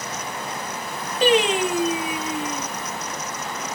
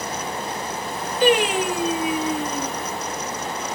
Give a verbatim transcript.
(no speech)